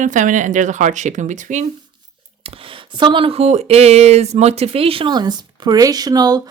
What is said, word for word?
and feminine, and there's a heart shape in between. Someone who is motivational, inspirational,